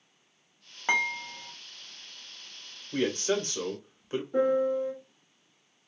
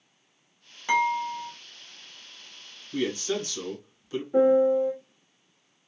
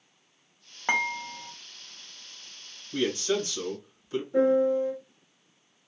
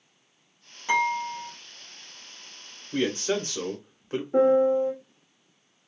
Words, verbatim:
We had said so, but